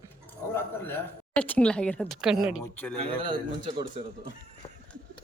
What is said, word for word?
ತಿಂಗಳಾಗಿರೋದು ಕನ್ನಡಿ ಮುಂಚೆ ಕೊಡಿಸಿರೋದು